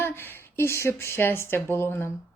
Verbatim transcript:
і щоб щастя було нам.